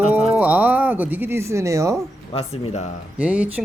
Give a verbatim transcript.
오, 아, 그 니기디스네요. 맞습니다. 예, 이 친구